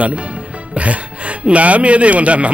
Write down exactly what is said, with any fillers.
నా మీదేమన్నా